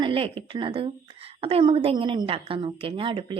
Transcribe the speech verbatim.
അല്ലേ കിട്ടണത്. അപ്പോൾ നമുക്കിത് എങ്ങനെ ഉണ്ടാക്കാൻ നോക്കിയാൽ ഞാൻ അടുപ്പിൽ